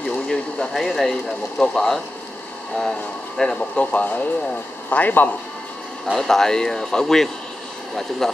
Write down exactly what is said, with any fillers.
Ví dụ như chúng ta thấy ở đây là một tô phở, à, đây là một tô phở tái băm ở tại Phở Nguyên, và chúng ta